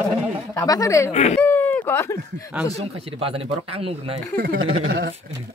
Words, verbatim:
Bathare. Langsung kasih di bazar ni baru kang nunggu naik.